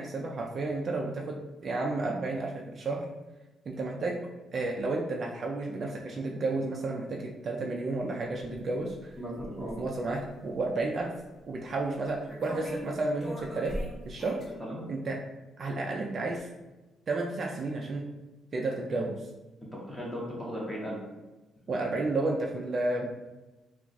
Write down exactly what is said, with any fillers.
حسابها حرفيا. انت لو بتاخد يا عم أربعين ألف في الشهر، انت محتاج آه لو انت اللي هتحوش بنفسك عشان تتجوز مثلا، محتاج تلاتة مليون ولا حاجه عشان تتجوز مثلا. وفي اه مصر معاك وأربعين ألف وبتحوش مثلا واحد بيصرف مثلا منهم ستة آلاف في الشهر، اه انت على الاقل انت عايز تمن تسع سنين عشان تقدر تتجوز. انت متخيل لو انت بتاخد أربعين ألف؟ و40 اللي هو انت في ال-